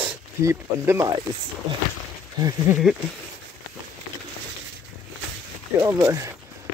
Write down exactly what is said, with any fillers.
Peep on the mice. Ja, aber